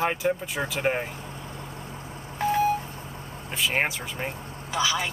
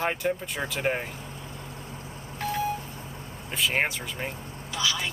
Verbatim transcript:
high temperature today. If she answers me. The high